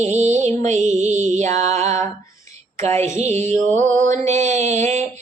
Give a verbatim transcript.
मैया कहियो ने